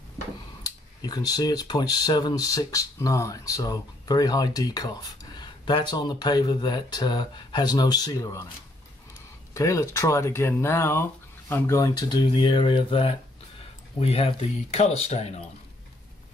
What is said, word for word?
You can see it's zero point seven six nine, so very high decoff. That's on the paver that uh, has no sealer on it. Okay, let's try it again now. I'm going to do the area that we have the color stain on.